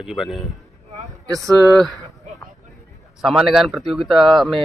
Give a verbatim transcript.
बने। इस सामान्य गायन प्रतियोगिता में